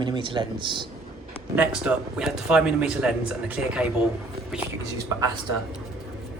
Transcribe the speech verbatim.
millimeter lens. Next up, we had the five millimeter lens and the clear cable, which is used by Asta.